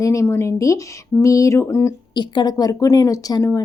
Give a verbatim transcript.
నేనేమోనండి మీరు ఇక్కడి వరకు నేను వచ్చాను